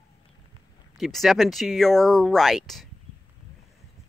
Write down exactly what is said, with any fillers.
Keep stepping to your right.